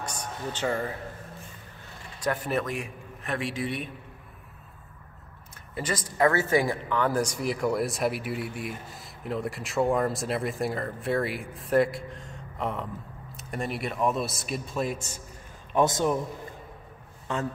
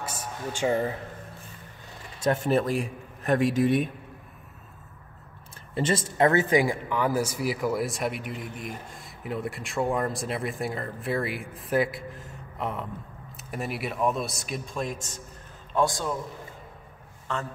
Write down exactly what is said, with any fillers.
which are definitely heavy duty. And just everything on this vehicle is heavy duty. The, you know, the control arms and everything are very thick. Um, and then you get all those skid plates. Also, on